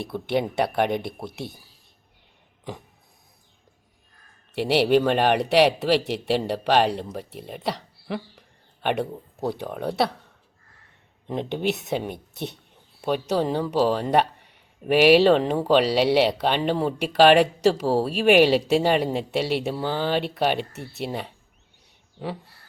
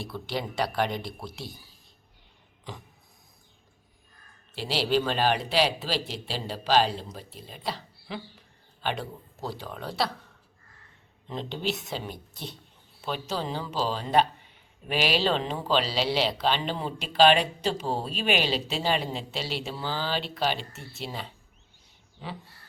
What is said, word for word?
ഈ കുട്ടിയാണ് തക്കാളിയുടെ കുത്തി പിന്നെ വിമലാൾ തേത്ത് വെച്ചിട്ടുണ്ട് പാലും പറ്റില്ല കേട്ടോ അട് പൂത്തോളം കേട്ടോ എന്നിട്ട് വിശ്രമിച്ച് പൊത്തൊന്നും പോകണ്ട വെയിലൊന്നും കൊള്ളല്ലേ കണ്ട് മുട്ടി കടത്ത് പോവും ഈ വെയിലത്ത് നടന്നിട്ടല്ലേ ഇതുമാതിരി കടത്തിച്ചിന